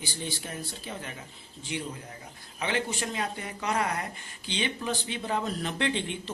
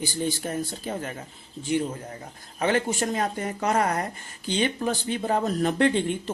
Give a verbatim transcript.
इसलिए इसका आंसर क्या हो जाएगा, जीरो हो जाएगा। अगले क्वेश्चन में आते हैं, कह रहा है कि ए प्लस बी बराबर नब्बे डिग्री, तो